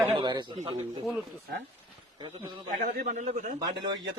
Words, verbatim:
bundle